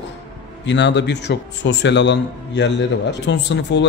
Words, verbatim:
Binada birçok sosyal alan yerleri var. Beton sınıfı olarak